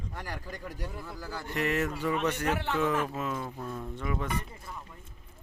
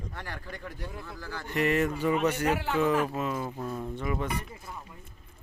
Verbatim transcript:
हे जवळपास एक जवळपास